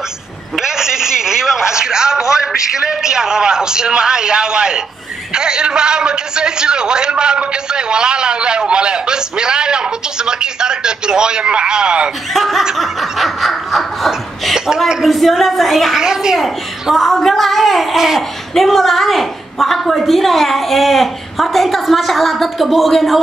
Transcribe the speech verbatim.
بس يسي ليوان وحسكر اب هوي بشكليت يا ربا وسلمها يا واي هي المها ما كسيت له والمها ما كسي ولا لا لا ولا بس مرايا كنت مركز اركت هوي معاك والله بالسيوله صحيح حياتي واقلها دم ولا انا waxaan ku weydiinayaa ee horta intaas ma sha Allah dadka boogeen